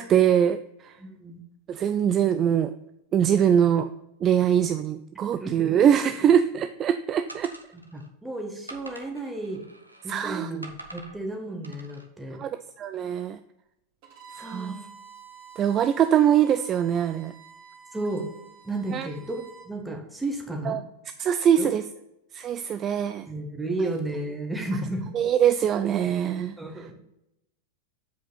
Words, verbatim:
くて、全然もう自分の恋愛以上に号泣。もう一生会えないみたいな決定だもんね、だって。そうですよね。そう。で、終わり方もいいですよね、あれ。そう、なんだっけ、ど、なんかスイスかな。そう、スイスです。スイスで。ずるいよね。いいですよね。